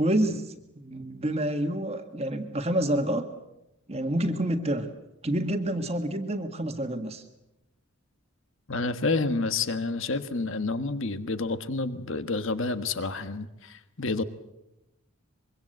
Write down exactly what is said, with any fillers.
كويز بما يو يعني بخمس درجات، يعني ممكن يكون متر كبير جدا وصعب جدا وبخمس درجات بس. انا فاهم، بس يعني انا شايف ان ان هم بي- بيضغطونا ب- بغباء بصراحة يعني. بيضغطوا